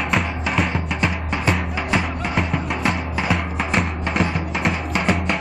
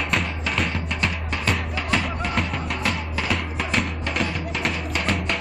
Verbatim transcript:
(no speech)